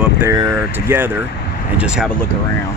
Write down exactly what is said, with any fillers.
up there together and just have a look around.